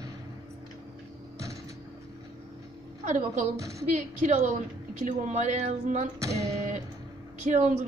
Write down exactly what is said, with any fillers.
Hadi bakalım. Bir kill alalım. İkili bombayla en azından ee, kill alındığını